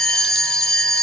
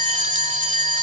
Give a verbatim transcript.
(no speech)